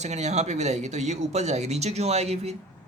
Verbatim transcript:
Second यहाँ पे भी रहेगी तो ये ऊपर जाएगी, नीचे क्यों आएगी फिर?